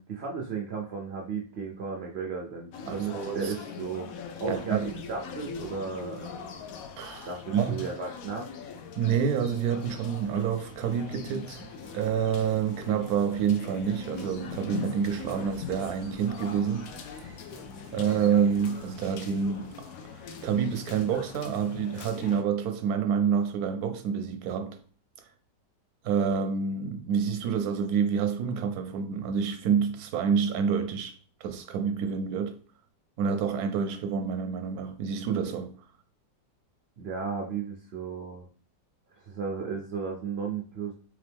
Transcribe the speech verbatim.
Wie fandest du den Kampf von Khabib gegen Conor McGregor denn? Also der ist so auch Khabib dachtest oder dachtest du, der war knapp? Nee, also wir hatten schon alle auf Khabib getippt. Äh, knapp war auf jeden Fall nicht. Also Khabib hat ihn geschlagen, als wäre er ein Kind gewesen. Ähm, also da hat ihn Khabib ist kein Boxer, hat ihn aber trotzdem meiner Meinung nach sogar im Boxen besiegt gehabt. Ähm, wie siehst du das? Also wie, wie hast du den Kampf empfunden? Also ich finde, es war eigentlich eindeutig, dass Khabib gewinnen wird. Und er hat auch eindeutig gewonnen, meiner Meinung nach. Wie siehst du das so? Ja, Khabib ist so, ist so, ist so das Nonplus